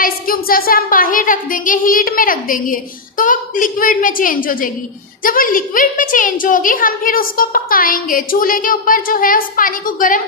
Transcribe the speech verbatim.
Ice cube से उसे हम बाहर रख देंगे, हीट में रख देंगे तो वो लिक्विड में चेंज हो जाएगी। जब वो लिक्विड में चेंज होगी हम फिर उसको पकाएंगे, चूल्हे के ऊपर जो है उस पानी को गर्म